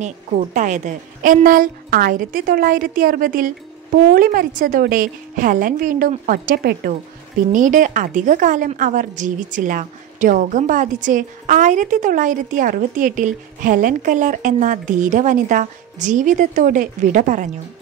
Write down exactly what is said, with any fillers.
കൂട്ടായത്. എന്നാൽ ആയിരത്തി തൊള്ളായിരത്തി അറുപതിൽ പോളി മരിച്ചതോടെ ഹെലൻ വീണ്ടും ഒറ്റപ്പെട്ടു. പിന്നീട് അധികകാലം അവർ ജീവിച്ചില്ല. രോഗം ബാധിച്ച് ആയിരത്തി തൊള്ളായിരത്തി അറുപത്തിയെട്ടിൽ ഹെലൻ കെല്ലർ എന്ന ധീര വനിത ജീവിതത്തോട് വിട പറഞ്ഞു.